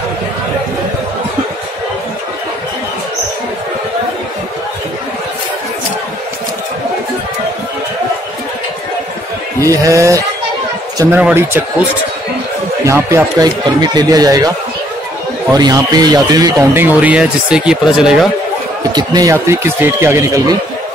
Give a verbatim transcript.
ये है चंद्रवाड़ी check post. यहाँ पे आपका एक परमिट ले लिया जाएगा और यहाँ पे यात्रियों की काउंटिंग हो रही है, जिससे कि ये पता चलेगा कि कितने यात्री किस डेट के आगे निकल गए।